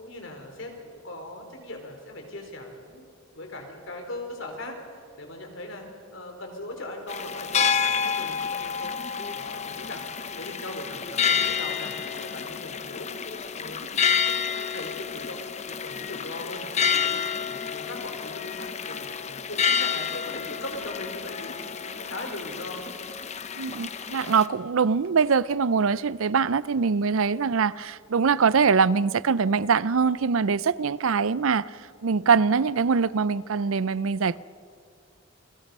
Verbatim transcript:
cũng như là sếp có trách nhiệm là sẽ phải chia sẻ với cả những cái cơ sở khác để mà nhận thấy là uh, cần sự hỗ trợ hay không, phải trao đổi với bạn nói cũng đúng. Bây giờ khi mà ngồi nói chuyện với bạn á, thì mình mới thấy rằng là đúng là có thể là mình sẽ cần phải mạnh dạn hơn khi mà đề xuất những cái mà mình cần á, những cái nguồn lực mà mình cần để mà mình giải